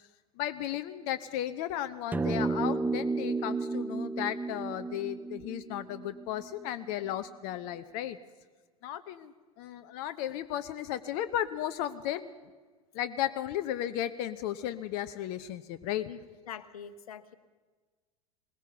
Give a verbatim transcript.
By believing that stranger, and once they are out, then they comes to know that uh, they, they he is not a good person and they lost their life, right? Not in uh, not every person is such a way, but most of them like that only we will get in social media's relationship, right? Exactly, exactly.